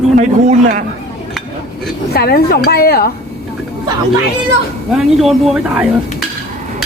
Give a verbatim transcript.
ในทุนนะจ่ายเป็นสองใบเหรอสองใบหรอแล้วนี่โดนบัวไม่ตายเหรอ